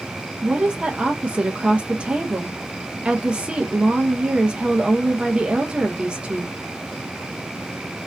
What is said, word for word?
What is that opposite across the table, at the seat long years held only by the elder of these two?